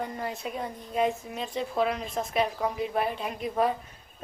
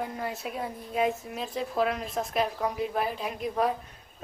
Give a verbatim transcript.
भन्नु आइसक्यो अनि गाइस मेरो चाहिँ फोर हन्ड्रेड सब्स्क्राइबर कम्प्लिट भयो। Thank you for